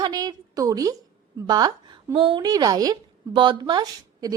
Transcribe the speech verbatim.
খানের তরি বা মৌনী রায়ের বদমাশ